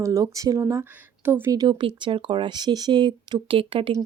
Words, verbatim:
লোক ছিল না। তো ভিডিও পিকচার করা শেষে একটু কেক কাটিং